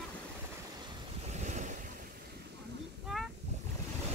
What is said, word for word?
(no speech)